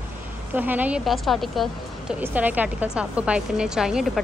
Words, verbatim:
तो है ना ये बेस्ट आर्टिकल। तो इस तरह के आर्टिकल्स आपको बाय करने चाहिए।